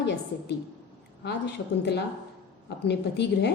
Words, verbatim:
यस्यति। आज शकुंतला अपने पति गृह